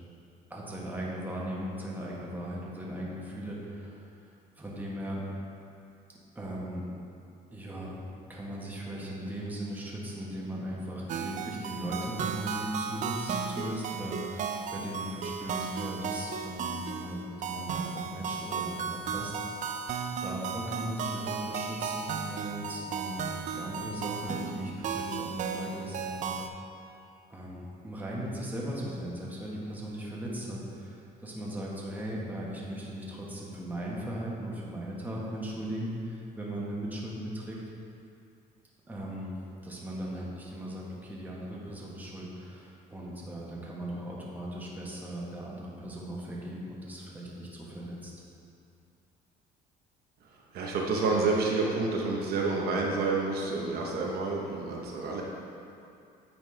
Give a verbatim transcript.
hat seine eigene Wahrnehmung, seine eigene Wahrheit und seine eigenen Gefühle. Von dem her, ähm, ja, kann man sich vielleicht in dem Sinne schützen, indem man einfach die richtigen Leute in seinem Leben zulässt, zulässt oder bei denen man verspürt, ja, das ähm, der Mensch oder etwas. Davor kann man sich einfach schützen. Und ähm, die andere Sache, die ich persönlich auch noch sage, ist einfach ähm, im Reinen mit sich selber zu sein, selbst wenn die Person dich verletzt hat. Dass man sagt so, hey, äh, ich möchte mich trotzdem für mein Verhalten und für meine Taten entschuldigen, wenn man eine Mitschuld mitträgt. Ähm, dass man dann halt nicht immer sagt, okay, die andere Person ist schuld und äh, dann kann man auch automatisch besser der anderen Person auch vergeben und das vielleicht nicht so verletzt. Ja, ich glaube, das war ein sehr wichtiger Punkt, dass man mit sich selber im Reinen sein muss. Also erst einmal, als alle